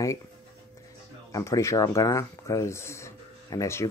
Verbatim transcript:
I'm pretty sure I'm gonna, because I miss you